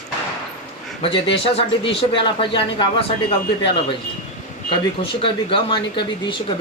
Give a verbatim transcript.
म्हणजे देशासाठी देश प्यायला पाहिजे आणि गावासाठी गावठी प्यायला पाहिजे. कभी खुशी कभी गम आणि कभी देश कभी